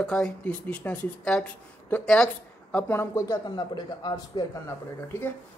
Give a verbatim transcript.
रखा है, this distance is x, तो एक्स अपॉन हमको क्या करना पड़ेगा, आर स्क्वायर करना पड़ेगा, ठीक है।